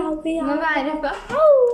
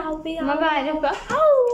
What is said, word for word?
Må være på.